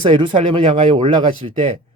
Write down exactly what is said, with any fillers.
예루살렘을 향하여 올라가실 때